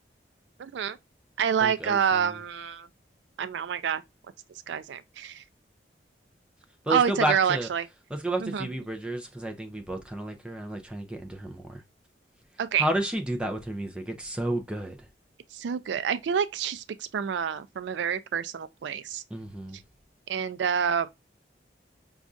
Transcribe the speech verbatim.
Hmm. I Like like um Ocean. I mean, oh my God, what's this guy's name? But let's Oh, go it's a back girl to actually. let's go back to Hmm. Phoebe Bridgers because I think we both kind of like her. And I'm like trying to get into her more. How Okay. does she do that with her music? It's so good. It's so good. I feel like she speaks from a from a very personal place. Mm-hmm. And uh